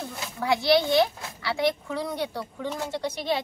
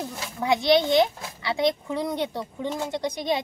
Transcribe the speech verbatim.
भाजी आहे हे. आता हे खुडून घेतो. खुडून म्हणजे कशी घ्यायची